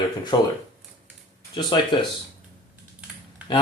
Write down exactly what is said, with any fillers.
controller, just like this.